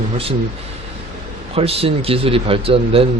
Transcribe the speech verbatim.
훨씬 훨씬 기술이 발전된